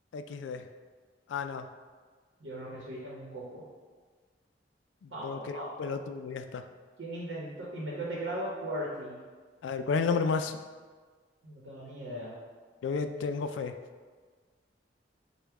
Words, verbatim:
equis de. Ah, no. Yo creo que soy un poco. Vamos, Porque vamos. pelotudo, ya está. ¿Quién inventó, inventó el teclado QWERTY? A ver, ¿cuál es el nombre más? No tengo ni idea. Yo tengo fe.